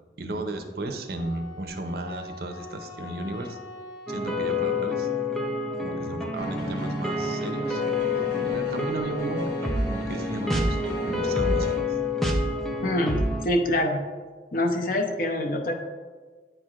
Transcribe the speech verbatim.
Y luego después, en un show más y todas estas Steven Universe, siento que ya fue otra vez como que se enfocaron en temas más serios. En el camino mismo, como que sí me gustaron más. Mm, sí, claro. No, sí sabes que el otro